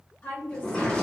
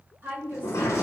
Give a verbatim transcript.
Hangi